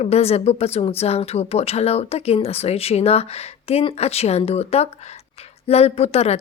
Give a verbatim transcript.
Beelzebub pachung chang thu po thalo takin a soi thina tin a thian du tak lalputara